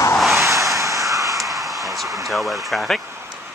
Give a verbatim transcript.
as you can tell by the traffic.